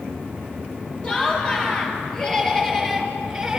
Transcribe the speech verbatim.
(no speech)